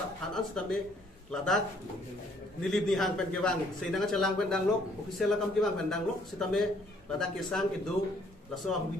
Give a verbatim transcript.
Pan Amsterdam Ladakh nilib ni hang pen kewang seinang celang pen danglok official lakam kewang pen danglok sitame Ladakh kesang itu laso